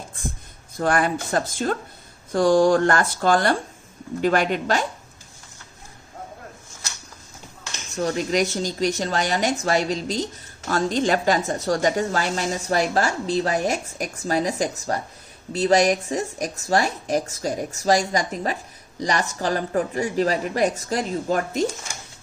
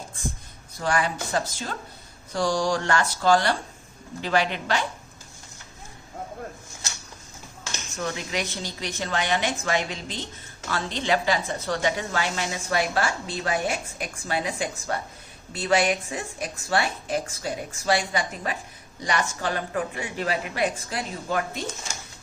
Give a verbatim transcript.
x. So I am substitute. So last column divided by. So regression equation y on x, y will be on the left hand side. So that is y minus y bar, byx, x minus x bar. Byx is xy, x square. Xy is nothing but last column total divided by x square. You got the